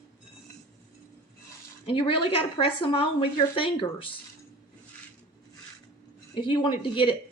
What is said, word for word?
And you really got to press them on with your fingers if you want it to get it